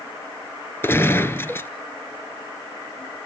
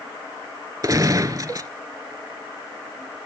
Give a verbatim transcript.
(no speech)